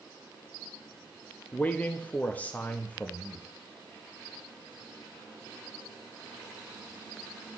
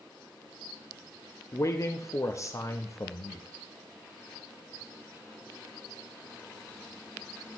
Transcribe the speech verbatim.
Waiting for a sign from me.